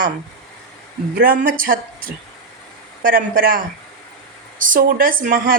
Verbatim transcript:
ब्रह्मछत्र परंपरा। षोडश महा